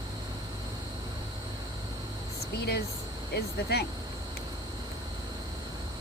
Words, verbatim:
Speed is is the thing.